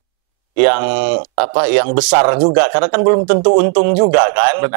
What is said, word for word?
yang apa yang besar juga, karena kan belum tentu untung juga kan.